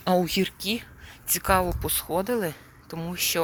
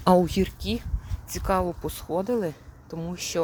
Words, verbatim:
А огірки цікаво посходили, тому що